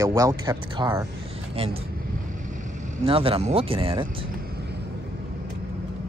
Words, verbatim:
A well-kept car, and now that I'm looking at it,